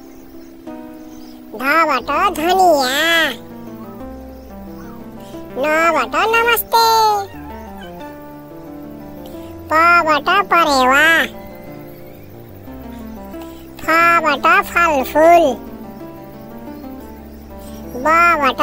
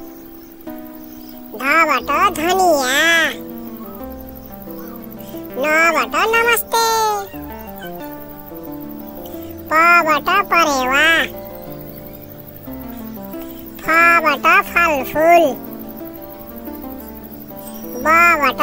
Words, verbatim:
धबाट धनिया, नबाट नमस्ते, पबाट परेवा, फबाट फलफूल, बबाट